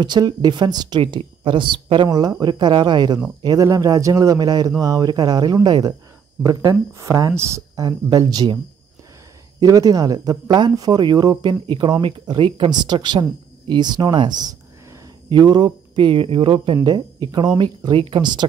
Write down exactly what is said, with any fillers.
Mutual defence treaty പരസ്പരമുള്ള ഒരു കരാറായിരുന്നു. ഏതെല്ലാം രാജ്യങ്ങൾ തമ്മിലായിരുന്നു ആ ഒരു കരാറിൽ ഉണ്ടായത്? Britain, France and Belgium. ഇരുപത്തിനാല് the plan for European economic reconstruction is known as യൂറോപ്യ യൂറോപ്പിൻ്റെ economic reconstruction